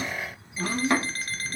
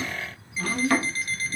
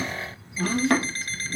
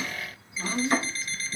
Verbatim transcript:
(no speech)